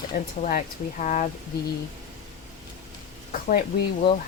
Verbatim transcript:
intellect. We have the we will